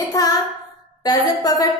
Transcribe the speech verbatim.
था present perfect